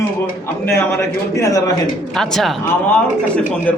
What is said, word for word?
আপনি আমার কেবল তিন হাজার রাখেন। আচ্ছা, আমার কাছে ফোন দেন।